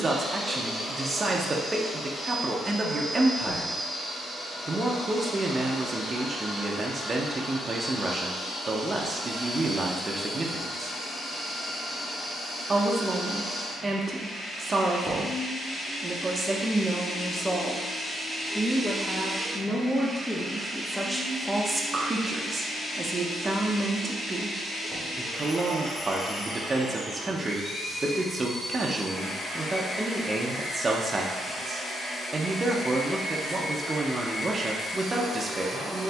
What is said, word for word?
God's action decides the fate of the capital and of your empire. The more closely a man was engaged in the events then taking place in Russia, the less did he realize their significance. All was lonely, empty, sorrowful, and the forsaken known resolved. He would have no more dealings with such false creatures as he had found men to be. He prolonged part in the defense of his country, but did so casually, without any aim at self-sacrifice. And he therefore looked at what was going on in Russia without despair.